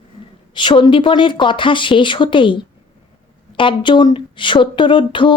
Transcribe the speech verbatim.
সন্দীপনের কথা শেষ হতেই একজন সত্তরোর্ধ্ব